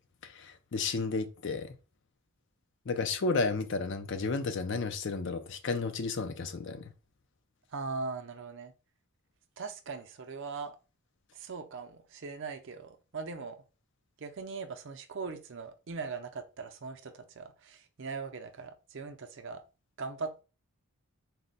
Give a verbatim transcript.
で、死んでいって、だから将来を見たらなんか自分たちは何をしてるんだろうと悲観に陥りそうな気がするんだよね。ああ、なるほどね。確かにそれはそうかもしれないけど、まあでも逆に言えばその非効率の今がなかったらその人たちはいないわけだから、自分たちが頑張っ